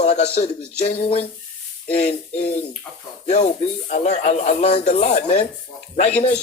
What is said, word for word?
Like I said, it was genuine, and and yo, B, I learned I, I learned a lot, man. Writing that